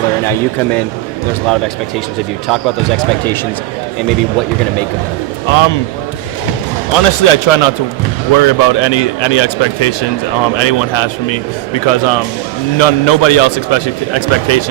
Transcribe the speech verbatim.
Now you come in, there's a lot of expectations of you. Talk about those expectations and maybe what you're going to make of them. Um, honestly, I try not to worry about any any expectations um, anyone has for me because um, none, nobody else expects expectations.